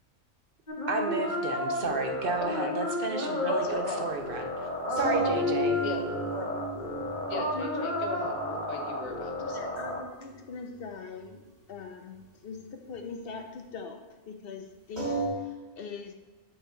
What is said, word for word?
I moved him. Sorry. Go ahead. Let's finish a really good story, Brad. Sorry, J J. Yeah. Yeah, J J, go ahead with what you were about to say. I was gonna say, um, just to point this out to Doc, because this is